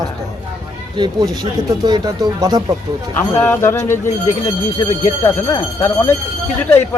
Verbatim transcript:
যে পৌঁছে সেক্ষেত্রে তো এটা তো বাধাপ্রাপ্ত হচ্ছে। আমরা ধরেন এই যে যেখানে বিএসএফ এর গেটটা আছে না, তার অনেক কিছুটা